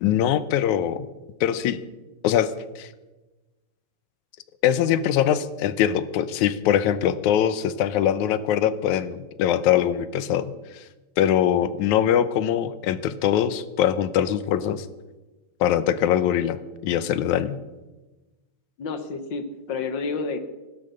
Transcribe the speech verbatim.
No, pero, pero sí, o sea, esas cien personas, entiendo, pues si por ejemplo todos están jalando una cuerda, pueden levantar algo muy pesado, pero no veo cómo entre todos puedan juntar sus fuerzas para atacar al gorila y hacerle daño. No, sí, sí, pero yo no digo de